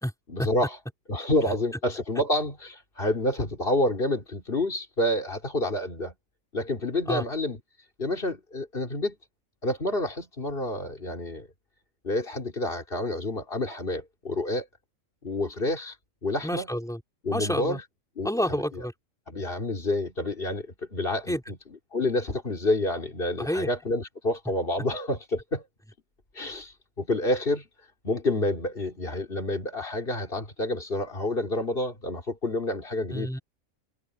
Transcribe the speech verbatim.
بصراحة والله العظيم أصل في المطعم ه الناس هتتعوّر جامد في الفلوس، فهتاخد على قدّها، لكن في البيت ده يا آه. معلم يا باشا أ أنا في البيت أنا في مرّة لاحظت مرّة يعني لقيت حد كده ع كان عامل عزومة عامل حمام ورقاق وفراخ ما ولحمة شاء الله، ما شاء الله، وممبار و الله يا أكبر! طَب يا عم إزاي؟ طَب يعني ب إيه بالعقل ده؟ أنتم كل الناس هتاكل إزاي يعني؟ ده صحيح. الحاجات كلّها مش متوافقة مع بعضها وفي الآخر ممكن ما يتب ي يعني لمّا يتبقى حاجة هيتعمل في تلاجة بس ر هاقول لك ده رمضان، ده المفروض كل يوم نعمل حاجة جديدة. إمم.